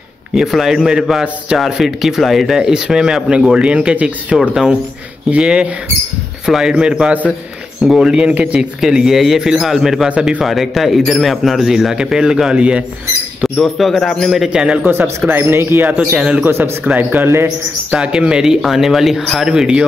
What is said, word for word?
ये फ़्लाइट मेरे पास चार फीट की फ़्लाइट है, इसमें मैं अपने गोल्डियन के चिक्स छोड़ता हूँ। ये फ़्लाइट मेरे पास गोल्डियन के चिक्स के लिए है। ये फ़िलहाल मेरे पास अभी फारिग था, इधर मैं अपना रोज़िला के पेड़ लगा लिया है। तो दोस्तों अगर आपने मेरे चैनल को सब्सक्राइब नहीं किया तो चैनल को सब्सक्राइब कर ले, ताकि मेरी आने वाली हर वीडियो